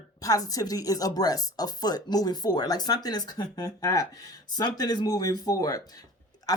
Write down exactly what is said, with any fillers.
positivity is abreast, a foot moving forward. Like something is something is moving forward. I